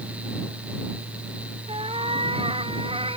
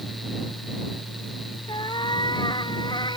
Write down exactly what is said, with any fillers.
(no speech)